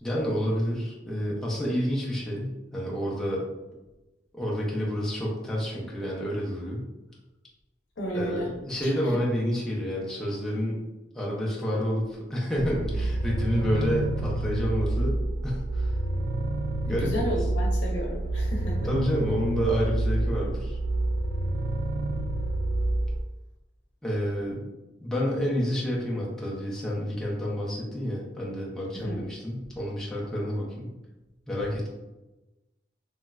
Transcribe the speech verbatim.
Yani olabilir. Ee, aslında ilginç bir şey. Hani orada oradakine burası çok ters çünkü yani öyle duruyor. Öyle öyle. Ee, şey de bana hep ilginç geliyor yani sözlerin arabesk olup ritmin böyle patlayıcı olması garip. Güzel oldu. Ben seviyorum. Tabii canım onun da ayrı bir zevki vardır. Ee, ben en iyisi şey yapayım hatta diye sen Weekend'den bahsettin ya ben de Hı bakacağım hı. demiştim. Onun bir şarkılarına bakayım. Merak ettim.